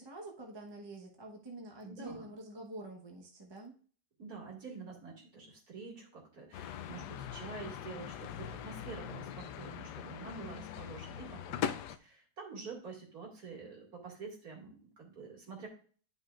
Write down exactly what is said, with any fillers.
сразу, когда она лезет, а вот именно отдельным Да. разговором вынести, да? Да, отдельно назначить даже встречу как-то, может быть, чай сделать, чтобы вот атмосфера была спокойная, чтобы она была расположена, и потом там уже по ситуации, по последствиям, как бы смотря